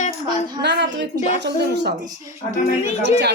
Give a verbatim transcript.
না না তুমি আঁচল দিয়ে মুছাও।